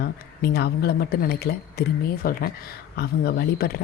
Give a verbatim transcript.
நீங்கள் அவங்கள மட்டும் நினைக்கல, திரும்பியும் சொல்கிறேன், அவங்க வழிபடுற